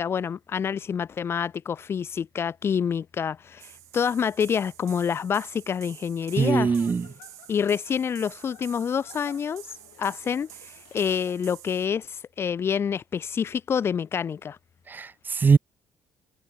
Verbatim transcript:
bueno, análisis matemático, física, química, todas materias como las básicas de ingeniería. Mm. Y recién en los últimos dos años hacen eh, lo que es eh, bien específico de mecánica. Sí.